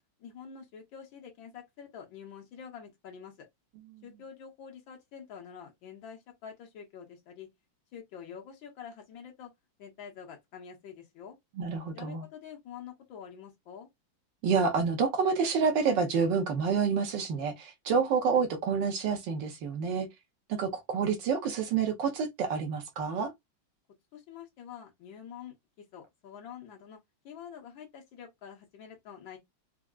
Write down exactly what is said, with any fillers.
日本の宗教史で検索すると入門資料が見つかります。う宗ん。教情報リサーチセンターなら現代社会と宗教でしたり、宗教用語集から始めると全体像がつかみやすいですよ。なるほ調べど。方で不安なことはありますか？いや、あの、どこまで調べれば十分か迷いますしね、情報が多いと混乱しやすいんですよね。なんかこう効率よく進めるコツってありますか？コツとしましては、入門、基礎、総論などのキーワードが入った資料から始めると内